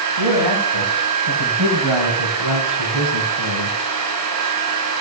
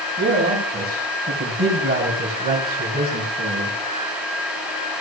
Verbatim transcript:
You're an actress. You could big drive this wax revision for me.